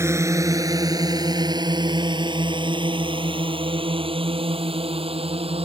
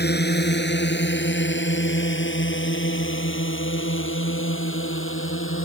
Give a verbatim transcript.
(no speech)